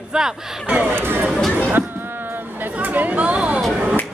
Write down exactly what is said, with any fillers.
What's up? Um, that's good.